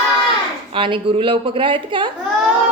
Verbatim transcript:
आणि गुरुला उपग्रह आहेत का?